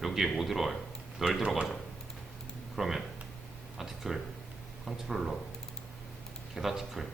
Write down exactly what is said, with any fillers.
여기에 뭐 들어가요? 널 들어가죠. 그러면 아티클 컨트롤러 get 아티클